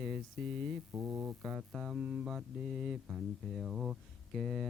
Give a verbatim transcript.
สีปูกะตัมบัดดีพันเพวเก